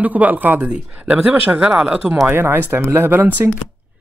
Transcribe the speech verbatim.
عندكم بقى القاعده دي، لما تبقى شغاله على اتوم معينه عايز تعمل لها بالانسنج